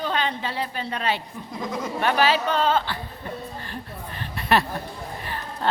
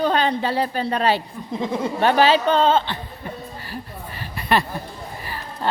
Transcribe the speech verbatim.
Two hand, the left and the right. Bye-bye po.